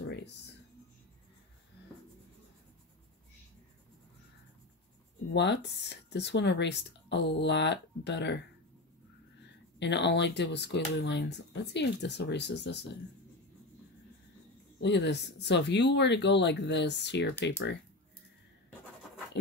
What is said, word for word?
accessories. What? This one erased a lot better. And all I did was squiggly lines. Let's see if this erases this in. Look at this. So if you were to go like this to your paper,